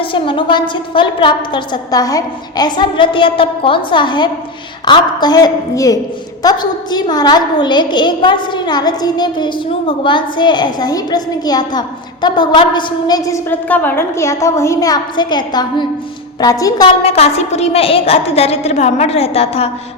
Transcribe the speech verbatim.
से मनोवांछित फल प्राप्त कर सकता है। ऐसा व्रत या तप कौन सा है, आप कहिए। तब सूत जी महाराज बोले कि एक बार श्री नारद जी ने विष्णु भगवान से ऐसा ही प्रश्न किया था। तब भगवान विष्णु ने जिस व्रत का वर्णन किया था वही मैं आपसे कहता हूँ। प्राचीन काल में काशीपुरी में एक अति दरिद्र ब्राह्मण रहता था।